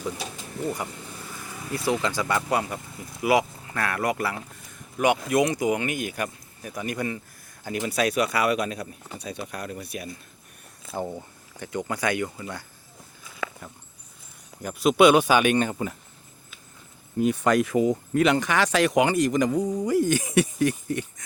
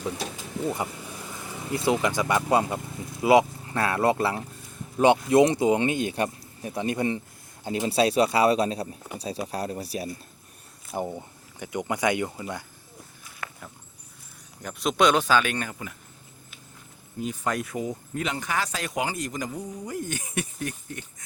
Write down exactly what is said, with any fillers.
เบิ่งโอ้ครับมีโซ่กันสะบัดความครับล็อกหน้าล็อกหลังล็อกโยงตัวนี้อีกครับในตอนนี้เพิ่นอันนี้เพิ่นใส่ซัวขาวไว้ก่อนนะครับเพิ่นใส่ซัวขาวเดี๋ยวเพิ่นเสียนเอากระจกมาใส่อยู่เพิ่นว่าครับกับซูเปอร์รถซาเล้งนะครับพุ่นน่ะมีไฟโชว์มีหลังคาใส่ของอีกพุ่นน่ะวุ้ย